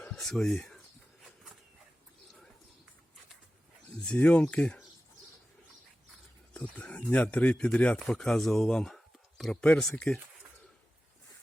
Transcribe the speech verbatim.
свої зйомки. Тут дня три підряд показував вам про персики.